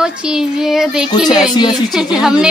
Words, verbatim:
वो चीजें देखी नहीं हमने